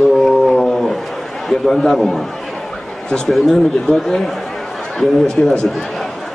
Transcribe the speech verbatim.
το... για το αντάγωμα. Σας περιμένουμε και τότε για να διασκεδάσετε.